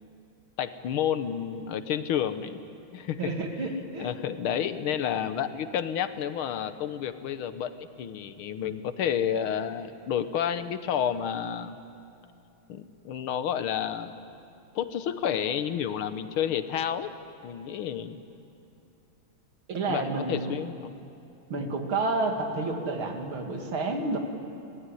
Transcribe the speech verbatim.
tạch môn ở trên trường ấy. Đấy, nên là bạn cứ cân nhắc, nếu mà công việc bây giờ bận ấy, thì mình có thể ờ, đổi qua những cái trò mà nó gọi là tốt cho sức khỏe ấy, như kiểu là mình chơi thể thao ấy. Mình nghĩ Ý là bạn có thể mình suy mình cũng có tập thể dục đều đặn vào buổi sáng tập